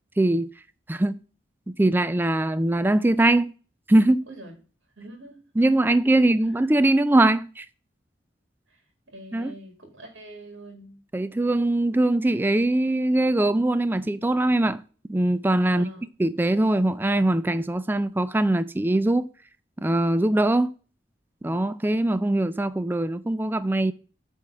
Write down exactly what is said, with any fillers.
thì thì lại là là đang chia tay. Ôi giời! Nhưng mà anh kia thì cũng vẫn chưa đi nước ngoài. Ê, Đó. cũng ê luôn. Thấy thương thương chị ấy ghê gớm luôn, em mà chị tốt lắm em ạ. Ừ, toàn làm những Ờ, việc tử tế thôi, hoặc ai hoàn cảnh khó khăn khó khăn là chị ấy giúp, ờ, giúp đỡ. Đó, thế mà không hiểu sao cuộc đời nó không có gặp may.